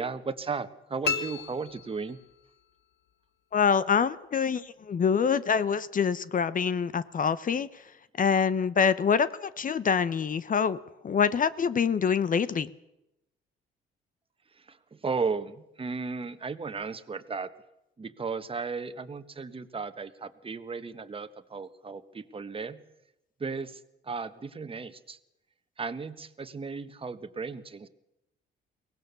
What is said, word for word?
Yeah, what's up? How are you? How are you doing? Well, I'm doing good. I was just grabbing a coffee. And but what about you, Danny? How what have you been doing lately? Oh, mm, I won't answer that because I, I won't tell you that I have been reading a lot about how people learn based at different ages. And it's fascinating how the brain changes.